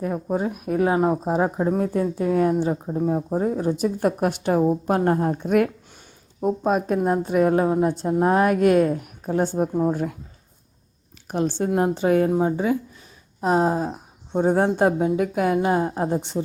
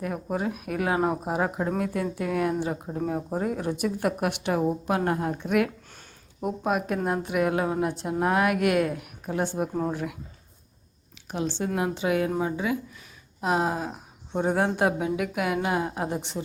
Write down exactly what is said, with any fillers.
ಹಾಕೋರಿ. ಇಲ್ಲ ನಾವು ಖಾರ ಕಡಿಮೆ ತಿಂತೀವಿ ಅಂದ್ರೆ ಕಡಿಮೆ ಹಾಕೋರಿ. ರುಚಿಗೆ ತಕ್ಕಷ್ಟು ಉಪ್ಪನ್ನು ಹಾಕಿರಿ. ಉಪ್ಪು ಹಾಕಿದ ನಂತರ ಎಲ್ಲವನ್ನು ಚೆನ್ನಾಗಿ ಕಲಸ್ಬೇಕು ನೋಡಿರಿ. ಕಲಸಿದ ನಂತರ ಏನು ಮಾಡಿರಿ, ಹುರಿದಂಥ ಬೆಂಡೆಕಾಯನ್ನು ಅದಕ್ಕೆ ಸುರಿ